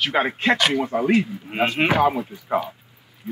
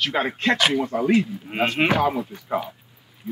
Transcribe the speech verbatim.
you got to catch me once I leave you. That's mm-hmm. the problem with this car.